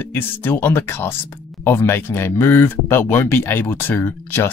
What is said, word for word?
is still on the cusp of making a move, but won't be able to just